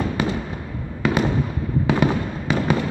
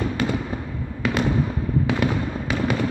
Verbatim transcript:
(no speech)